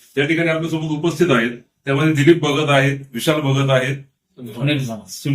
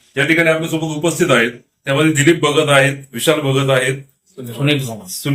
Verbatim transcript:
या ठिकाणी आपल्यासोबत उपस्थित आहेत. त्यामध्ये दिलीप भगत आहेत, विशाल भगत आहेत,